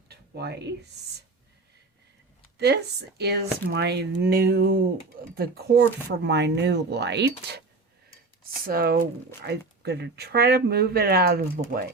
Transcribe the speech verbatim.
twice. This is my new, the cord for my new light. So I'm going to try to move it out of the way.